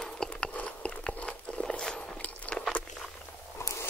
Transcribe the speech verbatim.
(no speech)